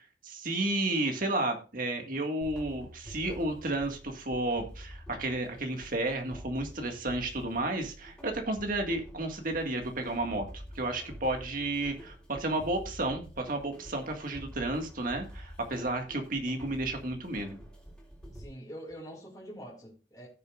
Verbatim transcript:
Se, sei lá, é, eu, se o trânsito for aquele, aquele inferno, for muito estressante e tudo mais, eu até consideraria, consideraria viu, pegar uma moto. Que eu acho que pode, pode ser uma boa opção, pode ser uma boa opção para fugir do trânsito, né? Apesar que o perigo me deixa com muito medo. Sim, eu, eu não sou fã de moto. É,